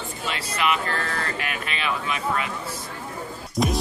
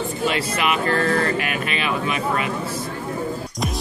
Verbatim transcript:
play soccer, and hang out with my friends.